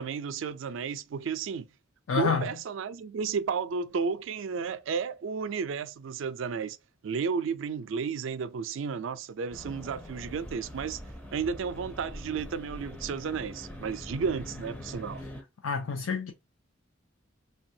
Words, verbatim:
também do Senhor dos Anéis, porque, assim, uhum. o personagem principal do Tolkien, né, é o universo do Senhor dos Anéis. Ler o livro em inglês ainda por cima, nossa, deve ser um desafio gigantesco, mas ainda tenho vontade de ler também o livro do Senhor dos Anéis, mas gigantes, né, por sinal. Ah, com certeza.